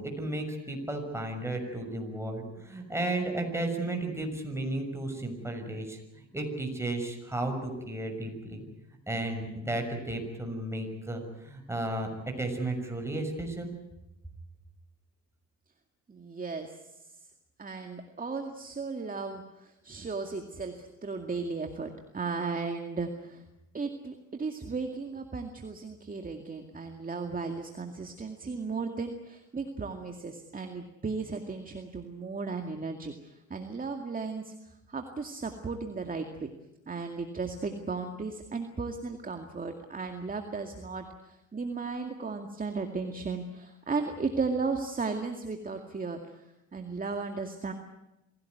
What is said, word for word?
It makes people kinder to the world, and attachment gives meaning to simple days. It teaches how to care deeply, and that depth make uh, uh, attachment truly special. Yes, and also love shows itself through daily effort, and it it is waking up and choosing care again. And love values consistency more than big promises, and it pays attention to mood and energy. And love learns how to support in the right way, and it respects boundaries and personal comfort. And love does not demand constant attention, and it allows silence without fear. And love understands